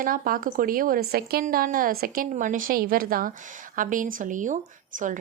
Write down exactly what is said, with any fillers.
பார்க்கக்கூடிய ஒரு செகண்டான செகண்ட் மனுஷன் இவர் தான் அப்படின்னு சொல்லியும் சொல்கிறார்.